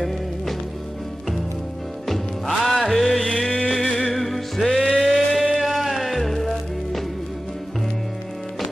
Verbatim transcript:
I hear you say